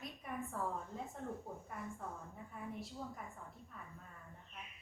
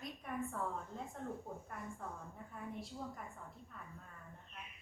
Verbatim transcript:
คลิปการสอนและสรุปผลการสอนนะคะในช่วงการสอนที่ผ่านมานะคะ